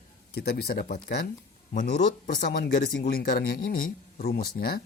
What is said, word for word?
kita bisa dapatkan menurut persamaan garis singgung lingkaran yang ini, rumusnya